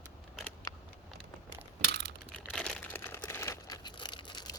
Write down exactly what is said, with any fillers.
(no speech)